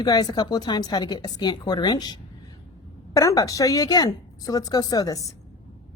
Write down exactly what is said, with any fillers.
you guys a couple of times how to get a scant quarter inch, but I'm about to show you again. So let's go sew this.